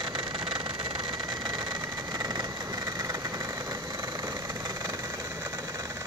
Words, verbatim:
(no speech)